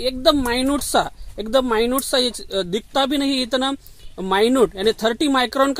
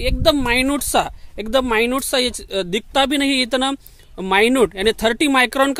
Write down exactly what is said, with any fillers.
एकदम माइन्यूट सा एकदम माइन्यूट सा ये दिखता भी नहीं इतना माइन्यूट, यानी थर्टी माइक्रोन